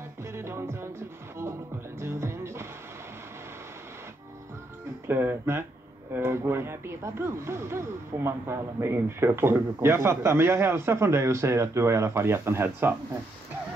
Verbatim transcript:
Inte... Nej. Går får man ta alla med inköp och huvudkontoret. Jag fattar, men jag hälsar från dig och säger att du har i alla fall gett en heads up.